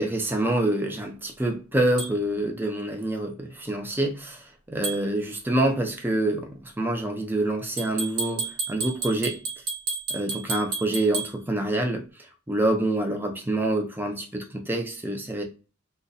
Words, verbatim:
Récemment, heu, j'ai un petit peu peur, heu, de mon avenir, heu, financier, heu, justement parce qu'en ce moment j'ai envie de lancer un nouveau un nouveau projet, heu, donc un projet entrepreneurial où là, bon, alors rapidement, heu, pour un petit peu de contexte, heu, ça va être